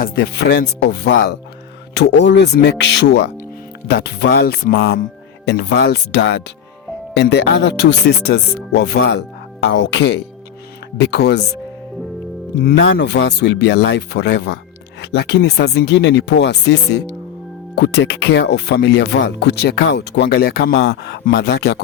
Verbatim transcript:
as the friends of Val to always make sure that Val's mom and Val's dad and the other two sisters of Val are okay, because none of us will be alive forever. Lakini saa zingine ni poa sisi ku take care of familia Val, ku check out, kuangalia kama madhaki